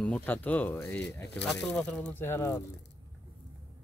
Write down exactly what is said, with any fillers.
মোটা তো এই একেবারে কাতল মাছের মতো চেহারা।